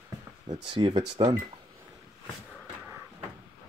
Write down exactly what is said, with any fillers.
Let's see if it's done.